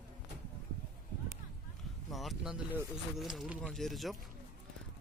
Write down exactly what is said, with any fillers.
Mına artyndan dile özlegine urulgan jeri jok.